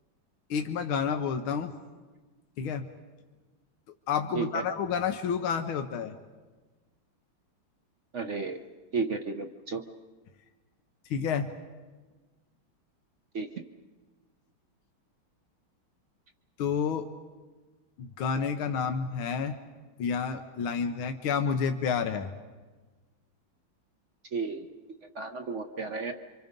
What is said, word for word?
एक मैं गाना बोलता हूँ, ठीक है? तो आपको ठीक है। बताना है वो गाना शुरू कहाँ से होता है। अरे ठीक है ठीक है, पूछो। ठीक है? ठीक है। तो गाने का नाम है, या लाइंस है, क्या मुझे प्यार है। ठीक ठीक है, गाना तो बहुत प्यारा है।